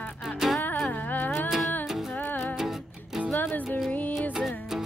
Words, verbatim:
I, I, I, I, love is the reason.